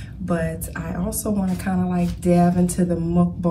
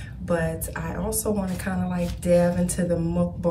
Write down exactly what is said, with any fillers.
But I also want to kind of like delve into the mukbang